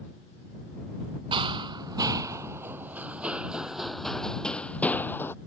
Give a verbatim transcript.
(no speech)